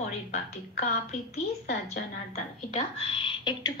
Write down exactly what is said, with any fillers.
পরের বাক্যে কা প্রীতি सा जनार्दन এটা একটু